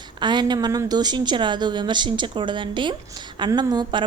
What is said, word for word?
ఆయన్ని మనం దూషించరాదు, విమర్శించకూడదండి. అన్నము పర